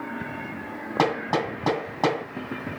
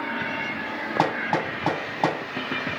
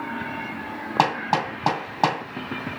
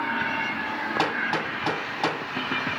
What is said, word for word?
(no speech)